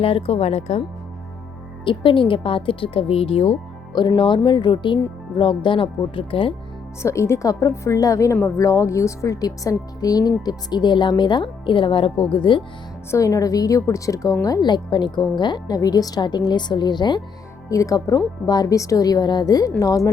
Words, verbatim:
எல்லாருக்கும் வணக்கம். இப்போ நீங்கள் பார்த்துட்ருக்க வீடியோ ஒரு நார்மல் ரொட்டீன் vlog தான் நான் போட்டிருக்கேன். ஸோ இதுக்கப்புறம் ஃபுல்லாகவே நம்ம vlog, useful tips and cleaning tips இது எல்லாமே தான் இதில் வரப்போகுது. ஸோ என்னோடய வீடியோ பிடிச்சிருக்கவங்க லைக் பண்ணிக்கோங்க. நான் வீடியோ ஸ்டார்டிங்லேயே சொல்லிடுறேன், இதுக்கப்புறம் பார்பி ஸ்டோரி வராது, நார்மல்